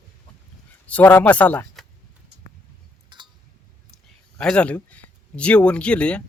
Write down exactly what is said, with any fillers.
सोरा मसाला. काय झालं, जेवण केले